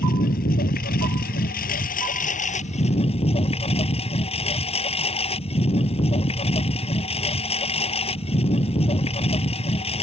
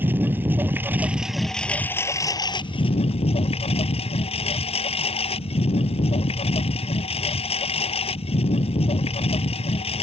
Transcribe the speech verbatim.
(no speech)